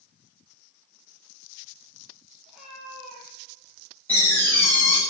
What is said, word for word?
(no speech)